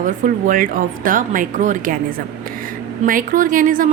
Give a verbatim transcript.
powerful world of the microorganism. Microorganism